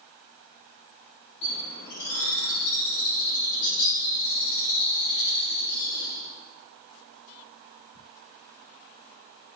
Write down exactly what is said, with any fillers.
(no speech)